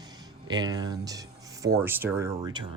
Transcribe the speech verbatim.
and four stereo return.